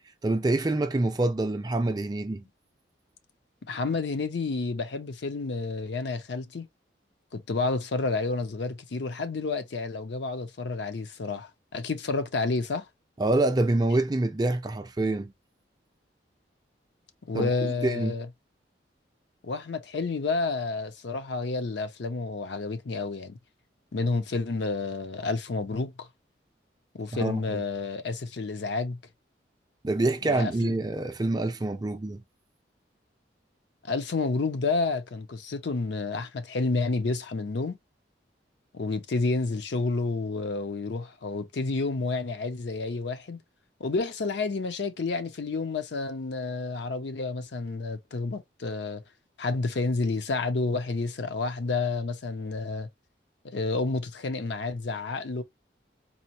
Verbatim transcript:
طب انت ايه فيلمك المفضل لمحمد هنيدي؟ محمد هنيدي بحب فيلم آه، يانا يا خالتي. كنت بقعد اتفرج عليه وانا صغير كتير ولحد دلوقتي، يعني لو جه بقعد اتفرج عليه الصراحة. اكيد اتفرجت عليه صح. اه لا، ده بيموتني من الضحك حرفيا. طب وايه تاني؟ و... واحمد حلمي بقى الصراحة هي اللي افلامه عجبتني قوي يعني. منهم فيلم آه، الف مبروك، وفيلم اه، آه، اسف للازعاج. ده بيحكي عن ده ف- ايه آه، فيلم ألف مبروك ده؟ الف مبروك ده كان قصته ان احمد حلمي يعني بيصحى من النوم وبيبتدي ينزل شغله و- ويروح ويبتدي يومه يعني عادي زي أي واحد. وبيحصل عادي مشاكل يعني في اليوم، مثلا آه، عربية مثلا تخبط آه، حد فينزل يساعده، واحد يسرق واحدة مثلا، آه، آه، أمه تتخانق معاه تزعق له.